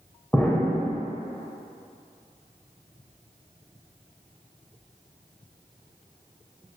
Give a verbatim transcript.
(no speech)